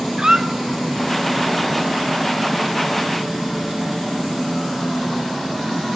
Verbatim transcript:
(no speech)